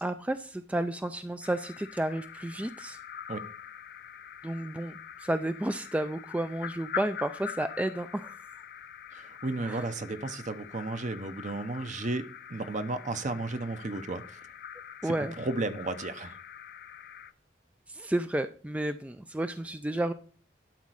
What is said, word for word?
Après, c tu as le sentiment de satiété qui arrive plus vite. Oui. Donc bon, ça dépend si tu as beaucoup à manger ou pas et parfois ça aide, hein. Oui, non, mais voilà, ça dépend si tu as beaucoup à manger, mais au bout d'un moment, j'ai normalement assez à manger dans mon frigo, tu vois? C'est pas un Ouais, problème, on va dire. c'est vrai, mais bon, c'est vrai que je me suis déjà